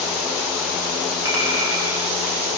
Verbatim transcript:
(no speech)